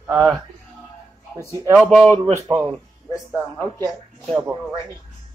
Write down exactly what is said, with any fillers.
Uh, let's see, elbow to wrist bone. Wrist bone, okay. Elbow. Right.